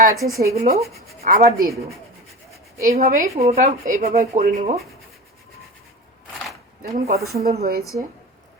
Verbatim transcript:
আছে সেইগুলো আবার দিয়ে দেবো। এইভাবেই পুরোটা এইভাবে করে নেব। দেখুন কত সুন্দর হয়েছে।